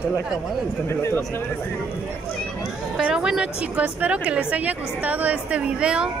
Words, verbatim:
La cámara está en el otro. Pero bueno, chicos, espero que les haya gustado este video.